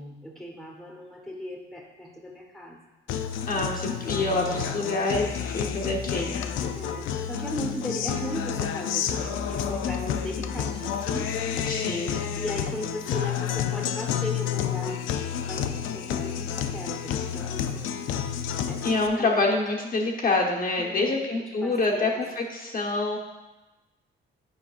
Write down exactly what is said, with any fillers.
Eu queimava num ateliê pe perto da minha casa. Ah, você ia lá para esse lugar e fazia queima. Só que é muito deli é ruim você fazer, porque são peças delicadíssimas. Sim. E aí quando você leva, você pode bater no lugar e é um trabalho muito delicado, né, desde a pintura até a confecção.